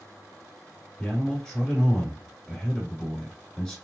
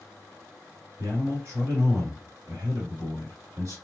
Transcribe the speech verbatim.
The animal trotted on ahead of the boy and